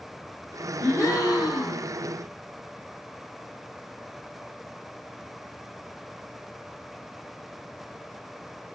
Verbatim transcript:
(no speech)